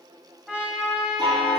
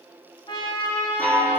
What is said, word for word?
(no speech)